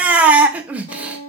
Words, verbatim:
(no speech)